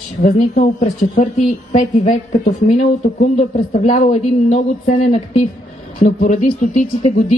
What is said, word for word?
Възникнал през четвърти-пети век, като в миналото Кумдо е представлявал един много ценен актив, но поради стотиците години